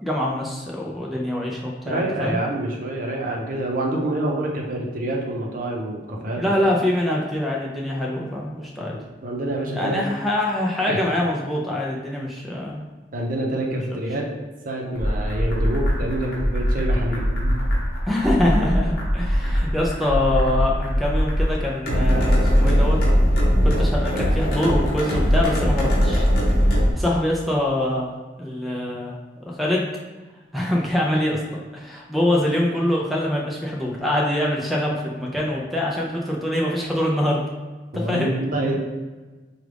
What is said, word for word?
جامعة وناس ودنيا وعيشة وبتاع، انت رايقة يا فاهم. عم، شوية رايقة عن كده. وعندكم ايه اخبار الكافيتريات والمطاعم والكافيهات لا لا، وكده؟ في منها كتير عادي، الدنيا حلوة فاهم، قشطة عادي. عندنا يا باشا يعني تلات ح- حاجة معايا مظبوطة عادي، الدنيا مش عندنا تلات مش وحشة. كافيتريات، ساعة ما يخدموك تعمل لك كوباية شاي بحليب. يا اسطى، من كام يوم كده كان آه، اسمه ايه دوت، كنت شغال، كان في حضور وكويز وبتاع بس انا ما رحتش. صاحبي يا اسطى، ال- خالد، قام جاي عمل ايه يا اسطى، بوظ اليوم كله، خلى ما يبقاش في حضور، قعد يعمل شغب في المكان وبتاع عشان الدكتور تقول ايه مفيش حضور النهارده، انت فاهم. وبعدين يطلع